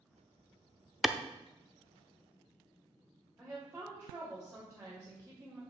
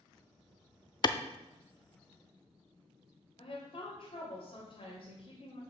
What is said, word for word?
I have found trouble sometimes in keeping my